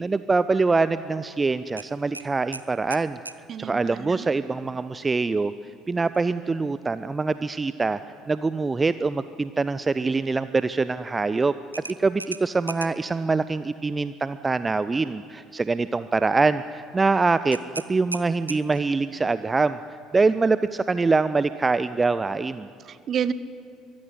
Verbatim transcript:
na nagpapaliwanag ng siyensya sa malikhaing paraan. Tsaka Ganun alam mo, pala. sa ibang mga museo, pinapahintulutan ang mga bisita na gumuhit o magpinta ng sarili nilang bersyon ng hayop at ikabit ito sa mga isang malaking ipinintang tanawin. Sa ganitong paraan, naaakit pati yung mga hindi mahilig sa agham dahil malapit sa kanila ang malikhaing gawain. Ganun